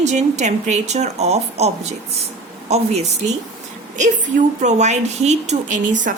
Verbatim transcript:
change in temperature of objects. Obviously, if you provide heat to any substance,